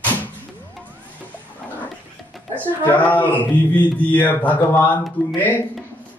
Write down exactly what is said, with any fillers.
अच्छा क्या बीवी दी है भगवान तूने।